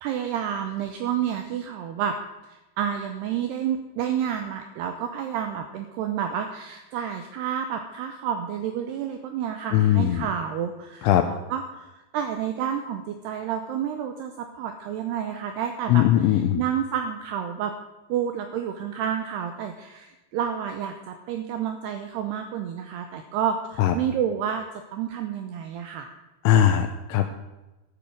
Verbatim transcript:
พยายามในช่วงเนี้ยที่เขาแบบอ่ายังไม่ได้ได้งานใหม่เราก็พยายามแบบเป็นคนแบบว่าจ่ายค่าแบบค่าของดิลิเวอรีอะไรพวกเนี้ยค่ะอืมให้เขาครับแล้วก็แต่ในด้านของจิตใจเราก็ไม่รู้จะซัปพอร์ตเขายังไงอะค่ะได้แต่อืแบบมๆๆๆนั่งฟังเขาแบบพูดแล้วก็อยู่ข้างๆเขาแต่เราอะอยากจะเป็นกำลังใจให้เขามากกว่านี้นะคะแต่ก็ครับไม่รู้ว่าจะต้องทำยังไงอะค่ะ อาครับ